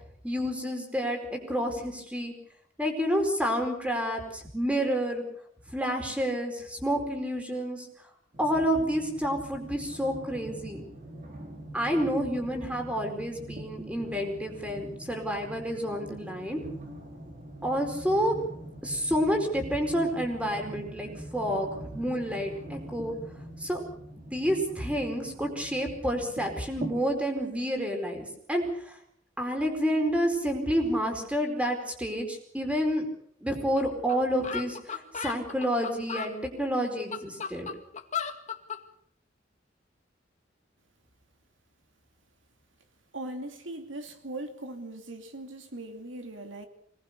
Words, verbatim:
uses that across history, like you know sound traps, mirror, flashes, smoke illusions. All of these stuff would be so crazy. I know humans have always been inventive when survival is on the line. Also, so much depends on environment like fog, moonlight, echo. So these things could shape perception more than we realize. And Alexander simply mastered that stage even before all of this psychology and technology existed. Honestly, this whole conversation just made me realize